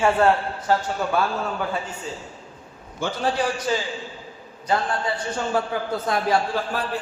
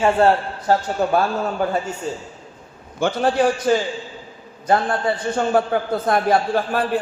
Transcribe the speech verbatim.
হাজার সাতশত বাহান্ন নম্বর হাদিসে ঘটনাটি হচ্ছে জান্নাতের সুসংবাদপ্রাপ্ত সাহাবী আব্দুর রহমান বিন